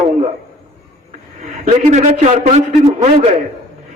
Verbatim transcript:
लेकिन अगर चार पांच दिन हो गए